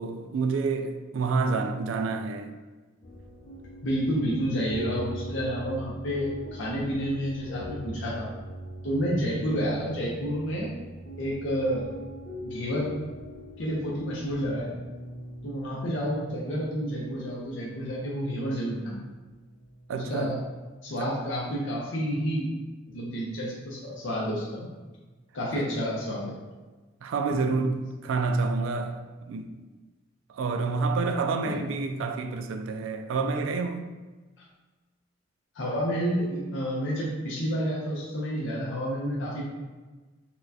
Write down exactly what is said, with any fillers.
तो मुझे वहाँ जान जाना है। बिल्कुल बिल्कुल जाइएगा। और उसके अलावा वहाँ पे खाने पीने में जैसे आपने पूछा था, तो मैं जयपुर गया था। जयपुर में एक अ, घेवर के लिए बहुत ही मशहूर जगह है। तो वहाँ पे जाओ, अगर तुम जयपुर जाओ तो जयपुर जाके वो घेवर जरूर खाना। उसका अच्छा। स्वाद काफी काफी ही मतलब दिलचस्प स्वा- स्वाद है उसका। काफी अच्छा स्वाद है। हाँ, मैं ज़रूर खाना चाहूँगा। और वहाँ पर हवा महल भी काफ़ी प्रसिद्ध है। हवा महल गए हो? हवा महल अ, मैं जब पिछली बार गया था उस समय नहीं गया था। हवा महल में काफी